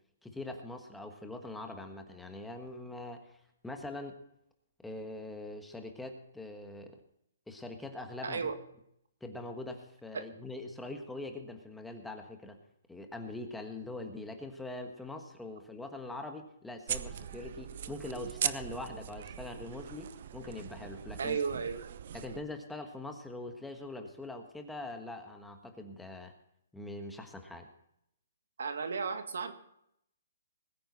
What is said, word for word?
كتيرة في مصر أو في الوطن العربي عامة. يعني أما مثلا آه، الشركات آه، الشركات أغلبها ايوه. تبقى موجودة في يعني إسرائيل قوية جدا في المجال ده على فكرة، أمريكا، الدول دي. لكن في في مصر وفي الوطن العربي لا، السايبر سيكيورتي ممكن لو تشتغل لوحدك أو تشتغل ريموتلي ممكن يبقى حلو. لكن ايوه ايوه. لكن تنزل تشتغل في مصر وتلاقي شغلة بسهولة أو كده، لا أنا أعتقد آه، م- مش أحسن حاجة. انا ليا واحد صاحبي